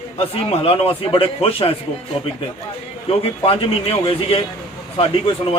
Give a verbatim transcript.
ਅਸੀਂ ਮਹੱਲਾ ਨਿਵਾਸੀ ਬੜੇ ਖੁਸ਼ ਹਾਂ ਇਸ ਟੌਪਿਕ ਤੇ, ਕਿਉਂਕਿ ਪੰਜ ਮਹੀਨੇ ਹੋ ਗਏ ਸੀਗੇ ਸਾਡੀ ਕੋਈ ਸੁਣਵਾਈ